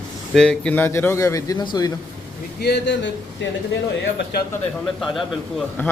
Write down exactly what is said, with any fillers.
ਤੇ ਕਿੰਨਾ ਚਿਰ ਹੋ ਗਿਆ ਵੀਰ ਜੀ ਨਾ ਸੂਈ ਨੂੰ? ਵੀਰ ਜੀ ਇਹ ਤੇ ਤਿੰਨ ਕੁ ਦਿਨ ਹੋਏ ਆ, ਬੱਚਾ ਤੁਹਾਡੇ ਸਾਹਮਣੇ ਤਾਜ਼ਾ ਬਿਲਕੁਲ।